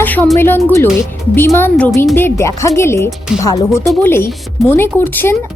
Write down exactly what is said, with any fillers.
সম্মেলনগুলোয় বিমান রবীন্দ্রের দেখা গেলে ভালো হতো বলেই মনে করছেন